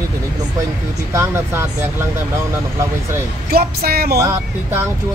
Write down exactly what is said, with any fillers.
thì mình Phnom Penh cứ tí tăng đập xa đèn lăng tem đâu là nộp lao quay sấy. Cướp xa mà. Tí tăng chua